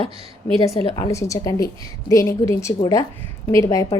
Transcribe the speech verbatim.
మీరు అసలు ఆలోచించకండి. దేని గురించి కూడా మీరు భయపడ